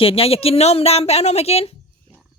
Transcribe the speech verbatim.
เกดยังอยากกินนมดำไปเอานมให้กิน